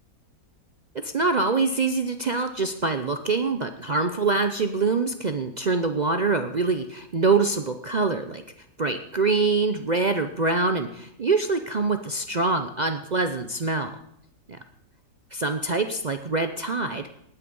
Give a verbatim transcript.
It's not always easy to tell just by looking, but harmful algae blooms can turn the water a really noticeable color, like bright green, red, or brown, and usually come with a strong, unpleasant smell. Now, some types, like red tide,